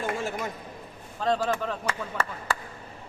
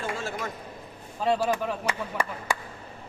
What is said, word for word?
Uno, come on. Para, para, para. Come on, come on, come on.